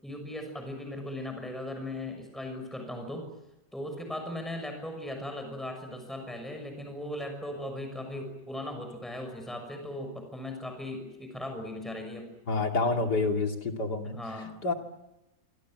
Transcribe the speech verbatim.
UPS अभी भी मेरे को लेना पड़ेगा अगर मैं इसका यूज़ करता हूँ तो तो उसके बाद तो मैंने लैपटॉप लिया था लगभग आठ से दस साल पहले, लेकिन वो लैपटॉप अभी काफ़ी पुराना हो चुका है उस हिसाब से, तो परफॉर्मेंस काफ़ी उसकी ख़राब होगी बेचारे की अब। हाँ, डाउन हो गई होगी इसकी परफॉर्मेंस। हाँ। तो